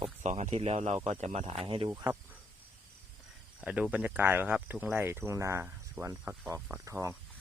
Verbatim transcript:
ครบสองอาทิตย์แล้วเราก็จะมาถ่ายให้ดูครับดูบรรยากาศครับทุ่งไร่ทุ่งนาสวนฟักออกฟักทอง